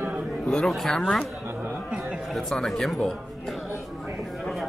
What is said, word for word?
Little camera uh-huh. that's on a gimbal.